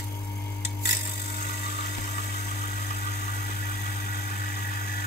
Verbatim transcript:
(no speech)